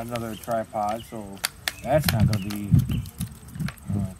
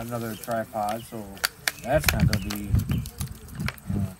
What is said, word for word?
another tripod, so that's not going to be uh,